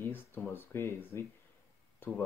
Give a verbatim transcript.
Yesu tumaze ukwezi tuba